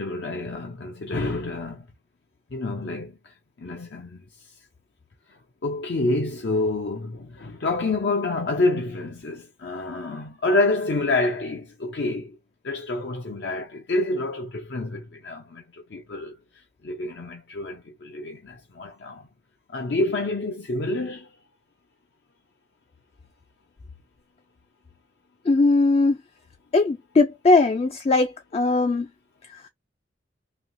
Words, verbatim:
would I uh, consider I would, uh, you know, like in a sense. Okay, so talking about uh, other differences, uh, or rather similarities. Okay, let's talk about similarities. There is a lot of difference between uh, metro people living in a metro and people living in a small town. Uh, do you find anything similar? Mm, it depends. Like, um,